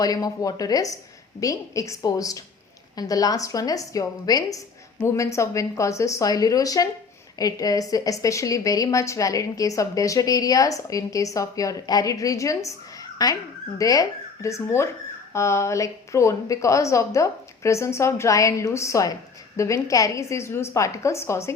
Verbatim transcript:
volume of water is being exposed. And the last one is your winds. Movements of wind causes soil erosion. It is especially very much valid in case of desert areas, in case of your arid regions, and there it is more uh, like prone because of the presence of dry and loose soil. The wind carries these loose particles causing